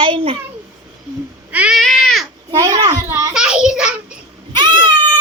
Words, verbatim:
Ayun na. Ah! Sa'yo na. Sa'yo na.